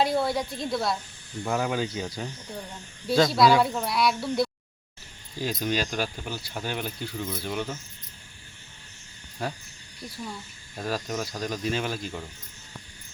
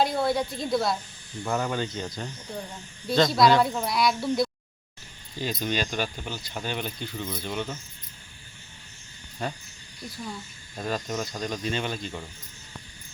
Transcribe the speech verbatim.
বাড়ি হয়ে যাচ্ছে কিন্তু বার বাড়াবাড়ি কি আছে বেশি বাড়াবাড়ি করবে না একদম। এ তুমি এত রাত্রেবেলা ছাদের বেলা কি শুরু করেছো বলো তো? হ্যাঁ কিছু না, এত রাত্রেবেলা ছাদের বেলা দিনের বেলা কি করো?